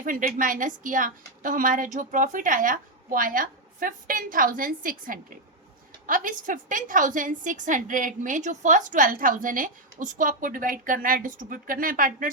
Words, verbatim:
Hundred minus किया तो हमारा जो प्रॉफिट आया वो आया फिफ्टीन थाउजेंड सिक्स हंड्रेड। अब इस फिफ्टीन थाउजेंड सिक्स हंड्रेड में जो फर्स्ट ट्वेल्व थाउजेंड है उसको आपको डिवाइड करना है, डिस्ट्रीब्यूट करना है पार्टनर